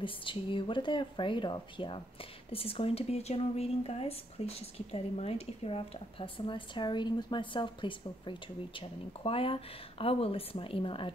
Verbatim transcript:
this to you. What are they afraid of here? This is going to be a general reading, guys. Please just keep that in mind. If you're after a personalized tarot reading with myself, please feel free to reach out and inquire. I will list my email address